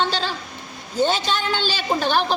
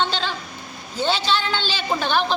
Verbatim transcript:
అందరం ఏ కారణం లేకుండా ఒక